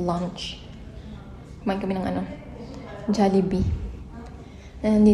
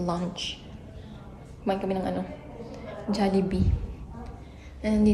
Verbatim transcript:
lunch. Kumain kami ng ano, Jollibee. And